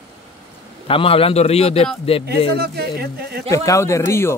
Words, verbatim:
Estamos hablando de ríos de, de, de, de, de pescados de río.